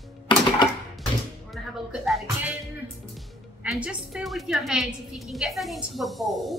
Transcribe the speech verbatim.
Want to have a look at that again. And just feel with your hands if you can get that into a ball.